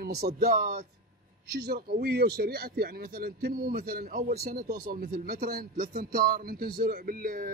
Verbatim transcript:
المصدات شجرة قوية وسريعة، يعني مثلا تنمو مثلا أول سنة توصل مثل مترين ثلاثة أمتار من تنزرع بال